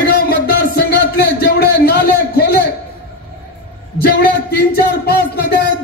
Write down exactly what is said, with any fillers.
मतदारसंघातले जेवढे नाले खोले, जेवढ्या तीन चार पाच नद्या